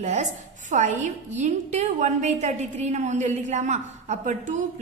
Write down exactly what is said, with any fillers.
plus five into one by thirty-three நம்ம வந்து எழுதிக்கலாமா? அப்ப two